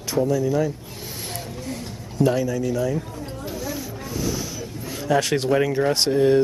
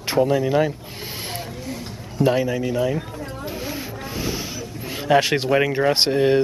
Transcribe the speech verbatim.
twelve ninety-nine. nine ninety-nine. Ashley's wedding dress is